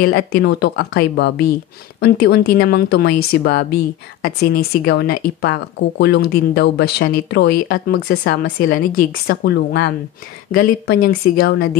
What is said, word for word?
at tinutok ang kay Bobby. Unti-unti namang tumayo si Bobby at sinisigaw na ipakukulong din daw ba siya ni Troy at magsasama sila ni Jigs sa kulungan. Galit pa niyang sigaw na